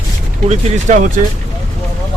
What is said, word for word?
কুড়ি তিরিশটা হচ্ছে